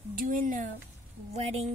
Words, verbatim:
doing the wedding